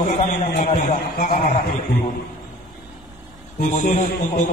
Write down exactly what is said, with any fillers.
kami menghadap ke arah tribun khusus untuk